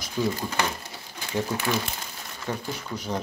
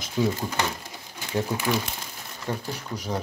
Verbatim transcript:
Fui a couper. Я купил картошку жареную.